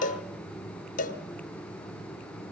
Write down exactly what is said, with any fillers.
(no speech)